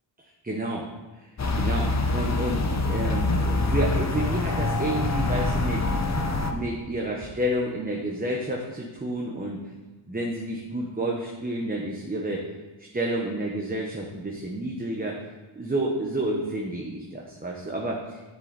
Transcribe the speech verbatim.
Genau, genau. Und und, ähm, für für die hat das irgendwie, weißt du, mit mit ihrer Stellung in der Gesellschaft zu tun und wenn sie nicht gut Golf spielen, dann ist ihre Stellung in der Gesellschaft 'n bisschen niedriger. So so empfinde ich das, weißt du? Aber